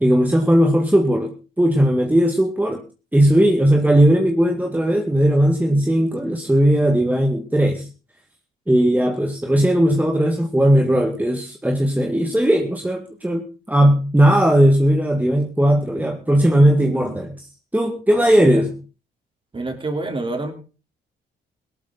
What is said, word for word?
Y comencé a jugar mejor support. Pucha, me metí de support y subí, o sea, calibré mi cuenta otra vez, me dieron Ancient cinco, lo subí a Divine tres. Y ya, pues, recién he comenzado otra vez a jugar mi rol, que es H C. Y estoy bien, o sea, pucha, a nada de subir a Divine cuatro, ya, próximamente Immortals. ¿Tú qué más eres? Mira qué bueno, la verdad.